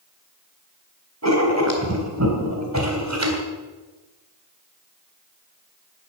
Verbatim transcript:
(no speech)